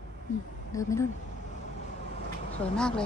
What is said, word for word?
เดินไม่นุ่นสวยมากเลย